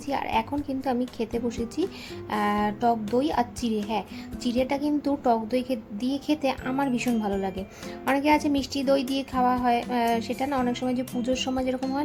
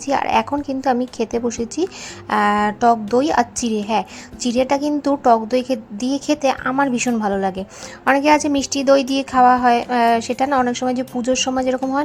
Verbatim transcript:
আর এখন কিন্তু আমি খেতে বসেছি টক দই আর চিড়ে। হ্যাঁ, চিড়েটা কিন্তু টক দই দিয়ে খেতে আমার ভীষণ ভালো লাগে। অনেকে আছে মিষ্টি দই দিয়ে খাওয়া হয়, সেটা না অনেক সময় যে পুজোর সময় যেরকম হয়